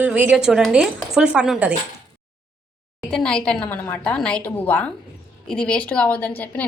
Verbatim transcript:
Video చూడండి, full fun ఉంటుంది. అయితే నైట్ అన్నాం అనమాట, నైట్ బువ్వ. ఇది వేస్ట్ కావద్దని చెప్పి